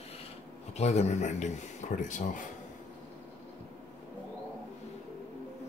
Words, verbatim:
Apply the remaining credits off.